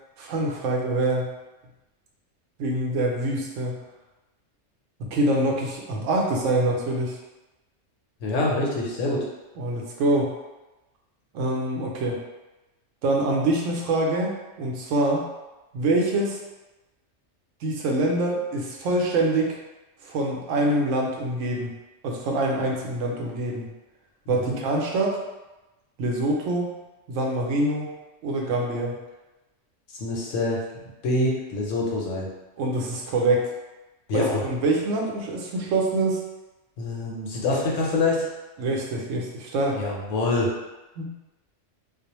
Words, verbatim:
Fangfrei wäre, wegen der Wüste. Okay, dann lock ich Antarktis ein natürlich. Ja, richtig, sehr gut. Oh, let's go. Ähm, okay. Dann an dich eine Frage. Und zwar, welches dieser Länder ist vollständig von einem Land umgeben? Also von einem einzigen Land umgeben. Vatikanstadt, Lesotho, San Marino oder Gambia? Es müsste B, Lesotho sein. Und das ist korrekt. Ja. Weißt du, in welchem Land es umschlossen ist? Ähm, Südafrika vielleicht? Richtig, richtig stark. Jawohl.